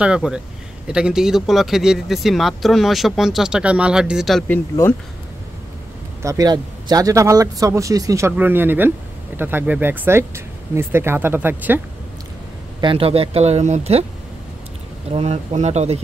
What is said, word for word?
টাকা করে। এটা কিন্তু ঈদ উপলক্ষে দিয়ে দিতেছি মাত্র নয়শো পঞ্চাশ টাকায় মালহার ডিজিটাল প্রিন্ট লোন। তো আপনারা যার যেটা ভালো লাগতেছে অবশ্যই স্ক্রিনশটগুলো নিয়ে নেবেন। এটা থাকবে ব্যাক সাইড, নিচ থেকে হাতাটা থাকছে, প্যান্ট হবে এক কালারের মধ্যে, আর ওনাটাও দেখি